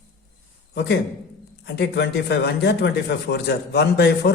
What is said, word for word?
okay, అంటే twenty five one jar twenty five four jar one by four